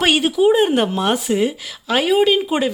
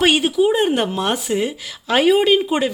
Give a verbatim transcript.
அப்போ இது கூட இருந்த மாசு அயோடின் கூட